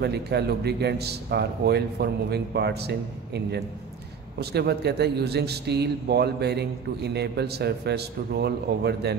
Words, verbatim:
में लिखा है lubricants are oil for moving parts in engine. उसके बाद कहता है using steel ball bearing to enable surface to roll over then